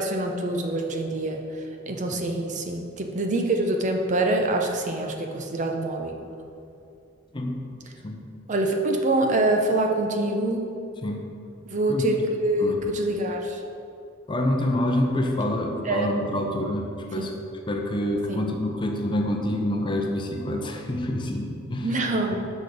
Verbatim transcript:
relacionado tudo hoje em dia. Então sim, sim. Tipo, dedicas o teu tempo para, acho que sim, acho que é considerado um hobby. Sim, sim. Olha, foi muito bom uh, falar contigo. Sim. Vou ter que, que desligar. Claro, não tem mal, a gente depois fala, fala é. noutra altura. Espero, espero que, que continue a correr tudo bem contigo, não caias de bicicleta. Não.